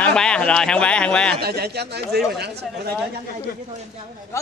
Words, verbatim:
Hàng ba rồi, hàng ba, hàng ba.